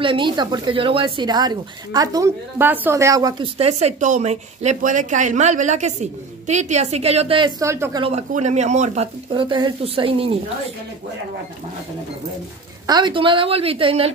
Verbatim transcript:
problemita, porque yo le voy a decir algo. Hasta un vaso de agua que usted se tome le puede caer mal, ¿verdad que sí? Titi, así que yo te exhorto que lo vacunes, mi amor, para proteger tus seis niñitos. No, es que en la escuela no van a tener problemas. Avi, tú me devolviste en el